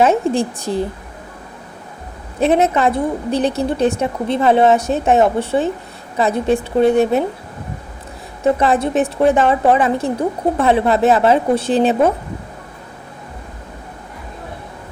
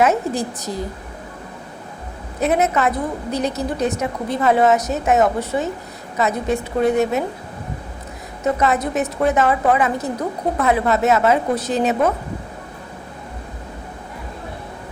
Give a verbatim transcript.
তাই দিচ্ছি। এখানে কাজু দিলে কিন্তু টেস্টটা খুবই ভালো আসে, তাই অবশ্যই কাজু পেস্ট করে দেবেন। তো কাজু পেস্ট করে দেওয়ার পর আমি কিন্তু খুব ভালোভাবে আবার কষিয়ে নেব।